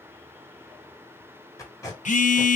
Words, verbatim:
(no speech)